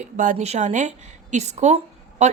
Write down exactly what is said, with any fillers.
बाद निशान है इसको और